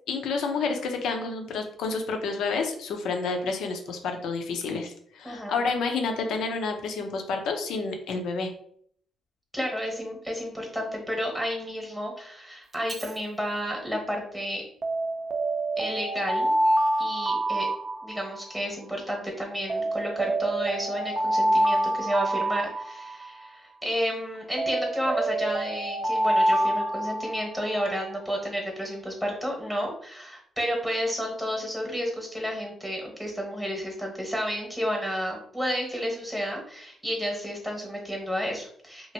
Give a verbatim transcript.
Incluso mujeres que se quedan con, su pro- con sus propios bebés sufren de depresiones postparto difíciles. Ajá. Ahora imagínate tener una depresión postparto sin el bebé. Claro, es, im- es importante, pero ahí mismo, ahí también va la parte eh, legal y eh, digamos que es importante también colocar todo eso en el consentimiento que se va a firmar. Em, entiendo que va más allá de que, bueno, yo firmé un consentimiento y ahora no puedo tener depresión postparto, no, pero pues son todos esos riesgos que la gente o que estas mujeres gestantes saben que van a, puede que les suceda y ellas se están sometiendo a eso.